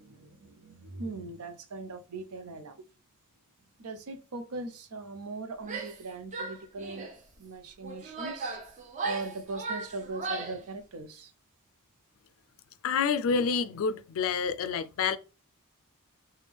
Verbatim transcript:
Hmm, that's kind of detail I love. Does it focus uh, more on the grand political machinations or the personal struggles of the characters? I really good ble- like bal-